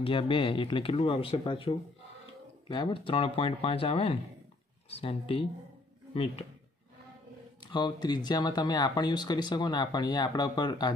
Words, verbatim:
ભાગ્યા બે એટલે કેટલું આવશે પાછું બરાબર ત્રણ પોઈન્ટ પાંચ આવે ને સેન્ટીમીટર। હવે ત્રિજ્યામાં તમે આ પણ યુઝ કરી શકો ને આ પણ, એ આપણા ઉપર